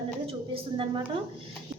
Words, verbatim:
అనేది చూపిస్తుంది అనమాట.